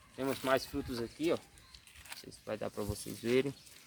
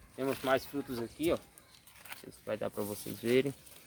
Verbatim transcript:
Temos mais frutos aqui, ó. Não sei se vai dar para vocês verem.